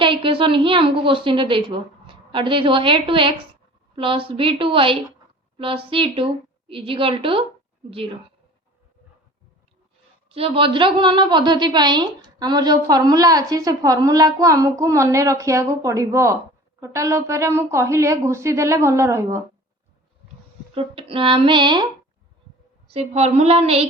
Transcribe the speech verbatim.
Equation ही हमको question रे देथिबो आठ देथिबो ए to x plus B to Y plus C two is equal to zero. जो वज्र गुणन पद्धति पाई हमर जो फॉर्मूला अछि से फॉर्मूला को हमको मन रखिया को पड़िबो। टोटल ऊपर मु कहिले घोषी देले भलो रहइबो। आमे से फॉर्मूला नै